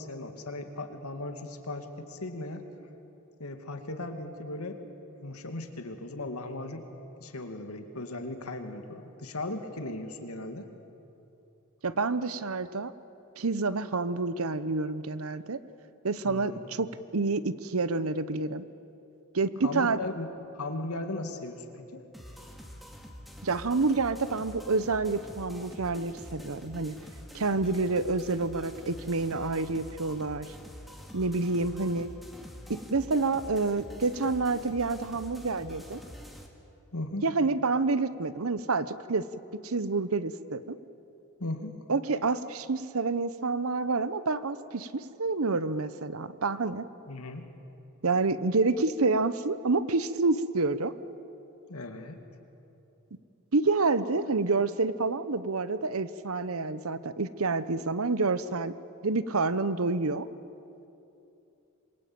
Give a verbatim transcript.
Selam. Sana lahmacun sipariş etseydin eğer e, fark ederdim ki böyle yumuşamış geliyordu. O zaman lahmacun şey oluyordu, böyle özelliği kayboluyordu. Dışarıda peki ne yiyorsun genelde? Ya ben dışarıda pizza ve hamburger yiyorum genelde ve sana Hmm. çok iyi iki yer önerebilirim. Ya bir tane Hamburger, hamburgerde nasıl seviyorsun peki? Ya hamburgerde ben bu özel yapım hamburgerleri seviyorum. Hani kendileri özel olarak ekmeğini ayrı yapıyorlar. Ne bileyim hani mesela e, geçenlerde bir yerde hamburger yedim. Hı hı. Ya hani ben belirtmedim. Hani sadece klasik bir cheeseburger istedim. Hı hı. Okey, az pişmiş seven insanlar var ama ben az pişmiş sevmiyorum mesela. Ben hani Hı hı. yani gerekirse yansın ama pişsin istiyorum. Evet. Bir geldi hani görseli falan da bu arada efsane, yani zaten ilk geldiği zaman görselde bir karnın doyuyor.